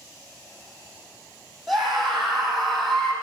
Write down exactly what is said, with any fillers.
(no speech)